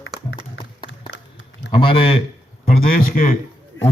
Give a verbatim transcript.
हमारे प्रदेश के